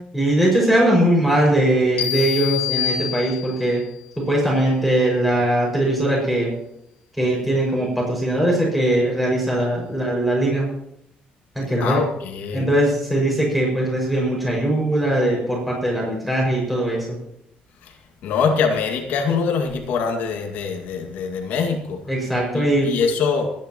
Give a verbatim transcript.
Y de hecho se habla muy mal de, de ellos en este país porque supuestamente la televisora que, que tienen como patrocinador es el que realiza la, la, la liga, el que la Ah, ok. ve. Entonces se dice que pues recibe mucha ayuda de- por parte del arbitraje y todo eso. No, es que América es uno de los equipos grandes de, de- de- de- de México. Exacto, Y, y y eso,